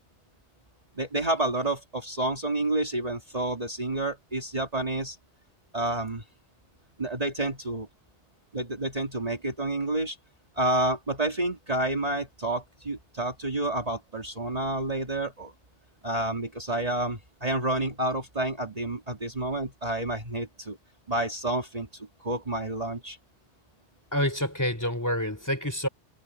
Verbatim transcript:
They, they have a lot of, of songs on English, even though the singer is Japanese. Um, they tend to they, they tend to make it on English. Uh, but I think I might talk to you, talk to you about Persona later, or, um, because I am I am running out of time at the at this moment. I might need to buy something to cook my lunch. Oh, it's okay. Don't worry. Thank you so